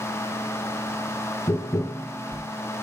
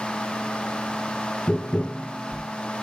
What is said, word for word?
(no speech)